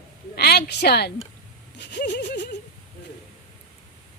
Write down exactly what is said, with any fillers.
Action!